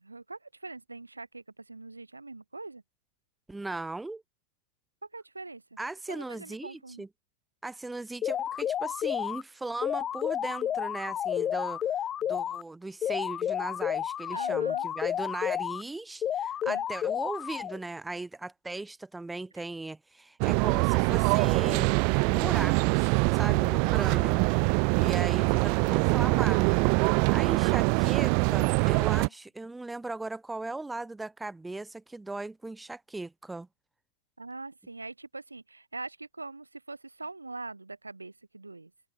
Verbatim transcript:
Qual que é a diferença da enxaqueca pra sinusite? É a mesma coisa? Não. Qual que é a diferença? A sinusite, a sinusite é porque, tipo assim, inflama por dentro, né? Assim, do, do, dos seios nasais, que eles chamam, que vai do nariz até o ouvido, né? Aí a testa também tem. É, é como se fosse um buraco, sabe? No crânio. E aí fica tudo inflamado. A enxaqueca, eu acho, eu não lembro agora qual é o lado da cabeça que dói com enxaqueca. Ah, sim. Aí, tipo assim, eu acho que como se fosse só um lado da cabeça que doesse.